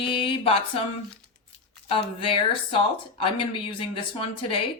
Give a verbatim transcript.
We bought some of their salt. I'm going to be using this one today.